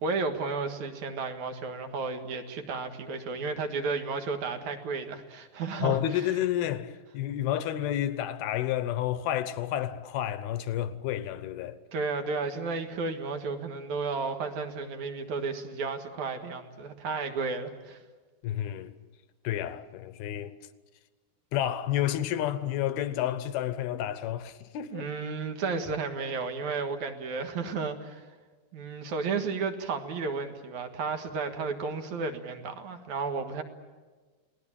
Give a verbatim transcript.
我也有朋友是以前打羽毛球，然后也去打匹克球，因为他觉得羽毛球打得太贵了。哦，对对对对对对，羽羽毛球你们也打打一个，然后坏球坏的很快，然后球又很贵，这样对不对？对啊，对啊，现在一颗羽毛球可能都要换算成人民币都得十几二十块的样子，太贵了。嗯哼，对呀，对，所以不知道你有兴趣吗？你有跟找去找女朋友打球？嗯，暂时还没有，因为我感觉，呵呵，嗯，首先是一个场地的问题吧，他是在他的公司的里面打嘛，然后我不太